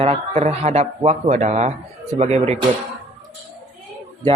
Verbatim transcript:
jarak terhadap waktu adalah sebagai berikut.